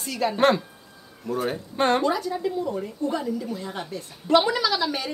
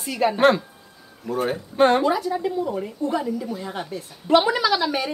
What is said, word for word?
sigana mam murore mam urachira ndi murore ugani ndi muhega besa ndwamune magana mere